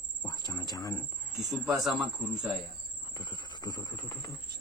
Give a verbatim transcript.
Wah, jangan-jangan disumpah sama guru saya. Aduh, aduh, aduh, aduh, aduh, aduh.